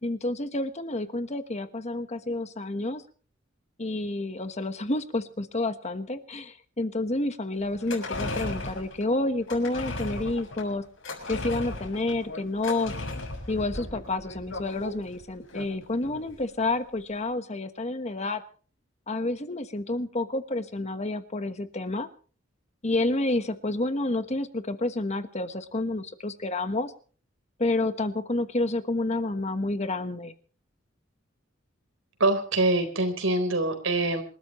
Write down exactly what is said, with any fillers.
Entonces, ya ahorita me doy cuenta de que ya pasaron casi dos años y, o sea, los hemos pospuesto bastante. Entonces, mi familia a veces me empieza a preguntar de que: "Oye, ¿cuándo van a tener hijos? ¿Que sí van a tener, que no?". Igual sus papás, o sea, mis suegros me dicen: "Eh, ¿cuándo van a empezar? Pues ya, o sea, ya están en edad". A veces me siento un poco presionada ya por ese tema, y él me dice: "Pues bueno, no tienes por qué presionarte, o sea, es cuando nosotros queramos, pero tampoco no quiero ser como una mamá muy grande". Okey, te entiendo. Eh,